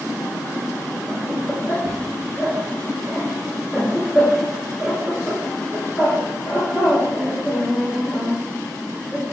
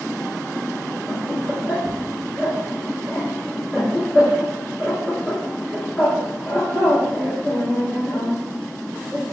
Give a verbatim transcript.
(no speech)